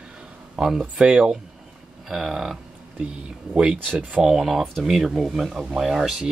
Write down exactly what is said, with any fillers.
On the fail, uh, the weights had fallen off the meter movement of my R C